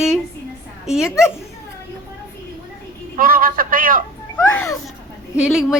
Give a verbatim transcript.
Iyot eh. Puro ka sa tayo. Hilig mo